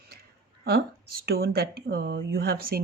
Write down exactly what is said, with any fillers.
a stone that uh, you have seen